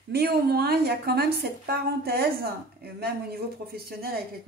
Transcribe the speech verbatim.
Mais au moins, il y a quand même cette parenthèse, même au niveau professionnel avec les